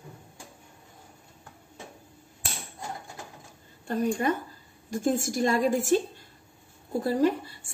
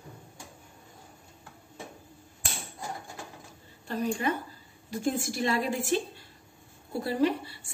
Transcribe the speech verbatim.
तो हम एक दो तीन सीटी लागे दी कुकर में।